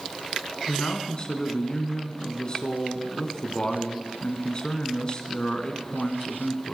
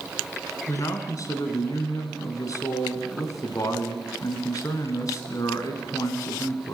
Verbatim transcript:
We now consider the union of the soul with the body, and concerning this there are eight points of inquiry.